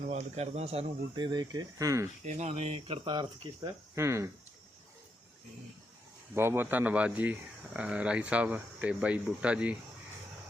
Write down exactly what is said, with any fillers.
ਧੰਨਵਾਦ ਕਰਦਾ ਸਾਨੂੰ ਬੂਟੇ ਦੇ ਕੇ ਇਹਨਾਂ ਨੇ ਕਰਤਾਰਥ ਕੀਤਾ। ਬਹੁਤ ਬਹੁਤ ਧੰਨਵਾਦ ਜੀ ਰਾਹੀ ਸਾਹਿਬ ਤੇ ਬਾਈ ਬੂਟਾ ਜੀ।